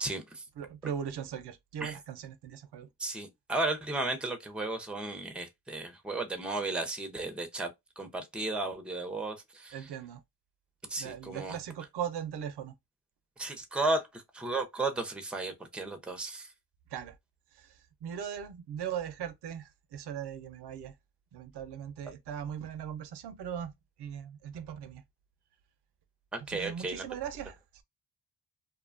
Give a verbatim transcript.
Sí. Pro Evolution Soccer. Qué buenas canciones tenía ese juego. Sí, ahora últimamente lo que juego son este juegos de móvil así de, de chat compartida, audio de voz. Entiendo. Sí, de, como... de clásicos C O D en teléfono. Sí, C O D, juego C O D o Free Fire, porque los dos. Claro. Mi brother, debo dejarte, es hora de que me vaya. Lamentablemente estaba muy buena la conversación, pero eh, el tiempo apremia. Ok, ok. Muchísimas no te... gracias.